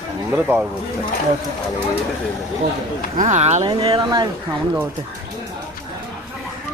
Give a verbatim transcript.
అందరూ తాగుతాయి. వాళ్ళేం చేయాలన్నా కామన్గా అవుతాయి.